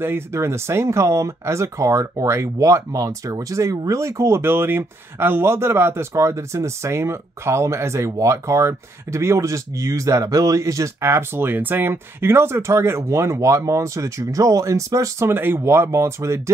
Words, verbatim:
they, they're in the same column as a card or a Watt monster, which is a really cool ability. I love that about this card, that it's in the same column as a Watt card. And to be able to just use that ability is just absolutely insane. You can also target one Watt monster that you control and special summon a Watt monster with a